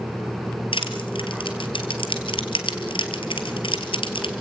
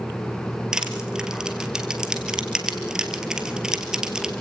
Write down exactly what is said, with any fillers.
(no speech)